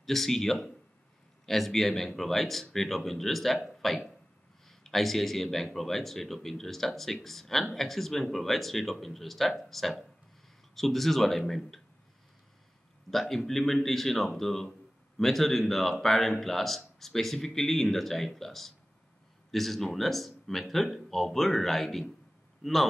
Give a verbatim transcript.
Just see here, S B I Bank provides rate of interest at five, I C I C I Bank provides rate of interest at six, and Axis Bank provides rate of interest at seven. So this is what I meant. The implementation of the method in the parent class, specifically in the child class. This is known as method overriding. Now